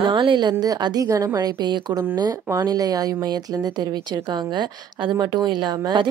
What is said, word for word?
நாளையிலேருந்து அதி கனமழை பெய்யக்கூடும்னு வானிலை ஆய்வு மையத்திலேருந்து தெரிவிச்சிருக்காங்க. அது மட்டும் இல்லாமல்